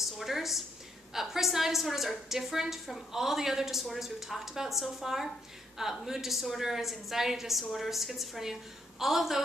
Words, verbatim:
disorders. Uh, personality disorders are different from all the other disorders we've talked about so far. Uh, mood disorders, anxiety disorders, schizophrenia, all of those